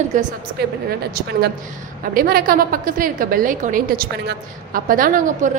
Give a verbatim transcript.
அதுக்கு சப்ஸ்கிரைப் பண்ணி டச் பண்ணுங்கள். அப்படியே மறக்காமல் பக்கத்தில் இருக்க பெல் ஐக்கானையும் டச் பண்ணுங்கள். அப்போ தான் நாங்கள் போடுற